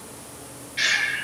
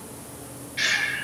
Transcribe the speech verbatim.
(no speech)